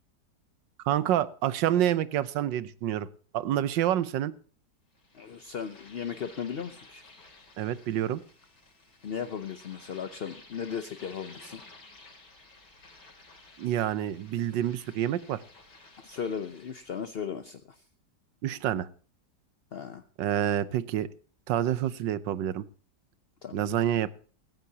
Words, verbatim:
Kanka akşam ne yemek yapsam diye düşünüyorum. Aklında bir şey var mı senin? Sen yemek yapmayı biliyor musun ki? Evet biliyorum. Ne yapabilirsin mesela akşam ne desek yapabilirsin? Yani bildiğim bir sürü yemek var. Söyle be. Üç tane söyle mesela. Üç tane. Ha, Ee, peki taze fasulye yapabilirim. tamam. Lazanya yap.